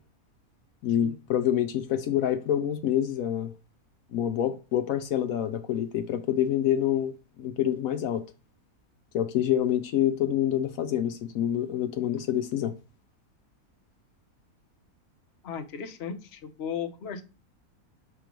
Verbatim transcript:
E provavelmente a gente vai segurar aí por alguns meses a, uma boa, boa parcela da, da colheita aí para poder vender no, no período mais alto, que é o que geralmente todo mundo anda fazendo, assim, todo mundo anda tomando essa decisão. Ah, interessante. Eu vou conversar